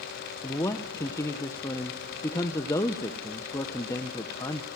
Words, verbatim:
And what continued this burning becomes of those victims who are condemned to a time